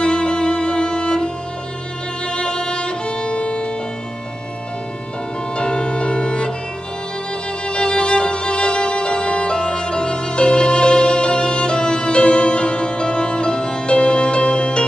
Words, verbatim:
(no speech)